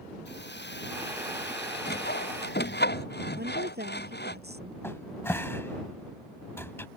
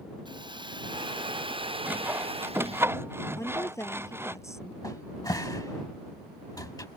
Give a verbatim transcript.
Quando o verme passa,